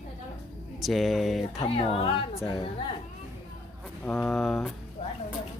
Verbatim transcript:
เจทมอเจอเออ